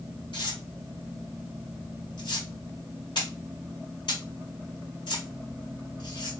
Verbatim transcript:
(no speech)